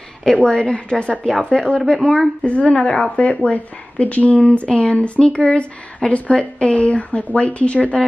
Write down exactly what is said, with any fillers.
it would dress up the outfit a little bit more. This is another outfit with the jeans and the sneakers. I just put a like white t-shirt that I